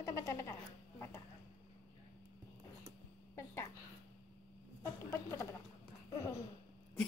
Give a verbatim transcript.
Bentar, bentar, bentar, bentar. Bentar. Bentar, bentar, bentar.